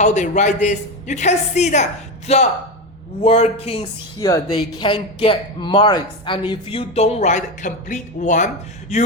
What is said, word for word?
how they write this, you can see that the workings here, they can get marks. And if you don't write a complete one, you